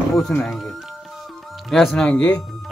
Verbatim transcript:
वो सुनाएंगे, क्या सुनाएंगे?